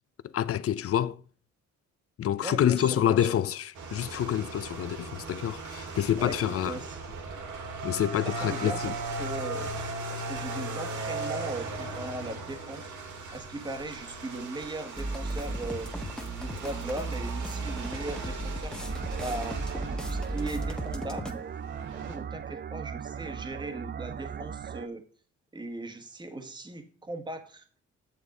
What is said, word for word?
attaquer, tu vois. Donc Ouais, bien focalise-toi sûr. sur la défense. Juste focalise-toi sur la défense, d'accord? N'essaie pas de Ouais, faire, euh, ouais. n'essaie pas d'être Après, agressif. parce que, euh, parce que j'ai des entraînements euh, concernant la défense. À ce qui paraît, je suis le meilleur défenseur euh, des droits de l'homme et aussi le meilleur défenseur à tout ce qui est défendable. Du coup, ne t'inquiète pas, je sais gérer la défense euh, et je sais aussi combattre.